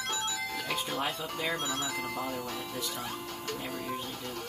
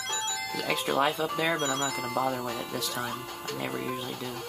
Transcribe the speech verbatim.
There's extra life up there, but I'm not going to bother with it this time. I never usually do.